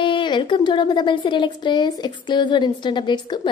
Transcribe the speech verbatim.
welcome to డొమ Tamil serial express exclusive and instant updates కు